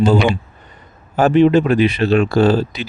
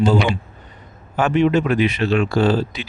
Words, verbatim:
മുഖം അബിയുടെ പ്രതീക്ഷകൾക്ക്